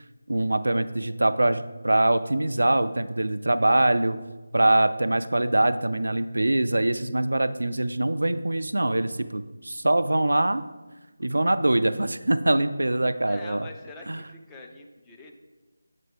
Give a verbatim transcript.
um mapeamento digital para otimizar o tempo dele de trabalho, para ter mais qualidade também na limpeza. E esses mais baratinhos, eles não vêm com isso não, eles tipo só vão lá e vão na doida fazer a limpeza da casa. É, mas será que fica limpo direito?